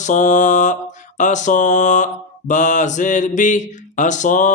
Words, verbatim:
صا أصا با زير بي أصا